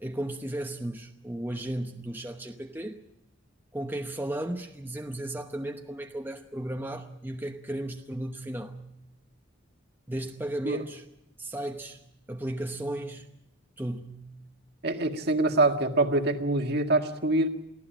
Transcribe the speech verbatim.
É como se tivéssemos o agente do ChatGPT com quem falamos e dizemos exatamente como é que ele deve programar e o que é que queremos de produto final. Desde pagamentos, sites, aplicações, tudo. É, é que isso é engraçado, que a própria tecnologia está a destruir